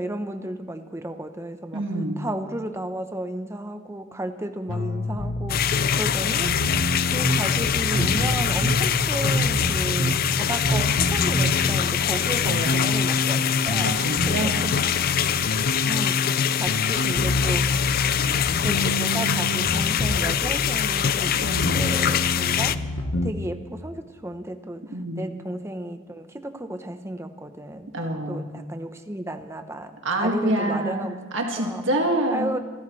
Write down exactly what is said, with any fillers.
이런 분들도 막 있고 이러거든. 그래서 막 다 음. 우르르 나와서 인사하고 갈 때도 막 인사하고 그러더니 그 가족이 유명한 엄청 큰 그 바닷가 해상도 내리다는데 거기에서 연락을 왔어요. 그래서 같이 이렇게 그 부부가 자기 동생 여동생이 있는데 되게 예쁘고 성격도 좋은데 또 내 음. 동생이 좀 키도 크고 잘생겼거든. 어. 또 약간 욕심이 났나 봐. 자리를 좀 마련하고 싶어. 아 진짜? 아유